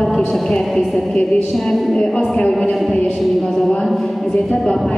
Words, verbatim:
És a kertészet kérdésem, azt kell, hogy mondjam, teljesen igaza van, ezért ebbe a